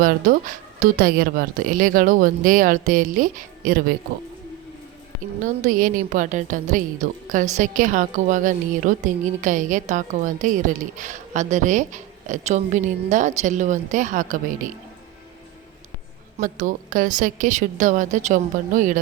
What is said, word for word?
ಬಾರ್ದು ತೂತಾಗಿರಬಾರ್ದು, ಎಲೆಗಳು ಒಂದೇ ಅಳತೆಯಲ್ಲಿ ಇರಬೇಕು. ಇನ್ನೊಂದು ಏನು ಇಂಪಾರ್ಟೆಂಟ್ ಅಂದರೆ ಇದು ಕಳಸಕ್ಕೆ ಹಾಕುವಾಗ ನೀರು ತೆಂಗಿನಕಾಯಿಗೆ ತಾಕುವಂತೆ ಇರಲಿ, ಆದರೆ ಚೊಂಬಿನಿಂದ ಚೆಲ್ಲುವಂತೆ ಹಾಕಬೇಡಿ. ಮತ್ತು ಕಳಸಕ್ಕೆ ಶುದ್ಧವಾದ ಚೊಂಬನ್ನು ಇಡ